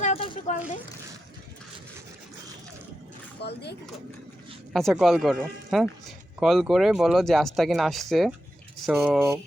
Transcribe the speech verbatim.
একটু কল দে কল দিয়ে কি করব আচ্ছা কল করো হ্যাঁ কল করে বলো যে আস্তাকিন আসছে সো